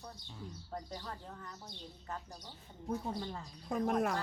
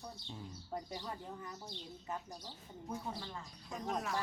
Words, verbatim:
คนไปฮอดเดี๋ยวหาบ่เห็นกลับแล้วบ่อุ้ยคนมันหลายคนมันหลาย